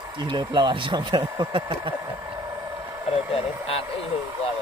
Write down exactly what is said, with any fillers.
chỉ lừa lao ăn xong rồi. Rồi cái nó ăn ấy hư qua